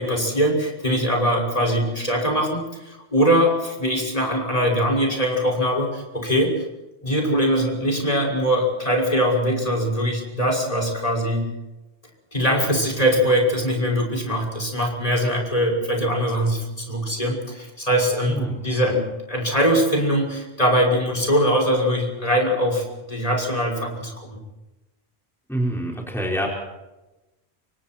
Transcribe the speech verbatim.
passieren, die mich aber quasi stärker machen. Oder wie ich nach anderthalb Jahren die Entscheidung getroffen habe, okay, diese Probleme sind nicht mehr nur kleine Fehler auf dem Weg, sondern sind wirklich das, was quasi die Langfristigkeit des Projektes nicht mehr möglich macht. Es macht mehr Sinn, aktuell vielleicht auf andere Sachen sich zu fokussieren. Das heißt, ähm, diese Entscheidungsfindung, dabei die Emotionen rauslassen, wirklich rein auf die rationalen Fakten zu gucken. Mhm, okay, ja.